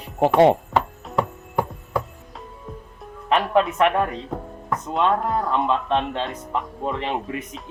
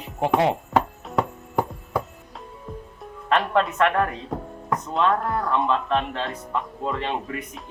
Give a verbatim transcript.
kokoh. Tanpa disadari, suara rambatan dari spakbor yang berisik